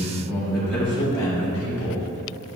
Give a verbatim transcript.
from the glimpse of family people.